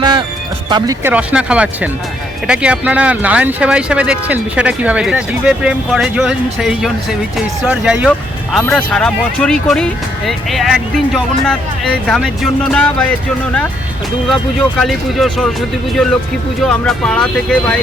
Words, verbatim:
পাবলিককে রসনা খাওয়াচ্ছেন, এটা কি আপনারা নারায়ণ সেবা হিসেবে দেখছেন? বিষয়টা কিভাবে দেখছেন? জীবে প্রেম করে জন সেই জন সেবিছে ঈশ্বর। যাই হোক, আমরা সারা বছরই করি, একদিন জগন্নাথ ধামের জন্য না বা এর জন্য না। দুর্গা পুজো, কালী পুজো, সরস্বতী পুজো, লক্ষ্মী পুজো আমরা পাড়া থেকে বা